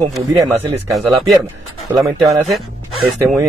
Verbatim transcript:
confundir y además se les cansa la pierna. Solamente van a hacer este movimiento.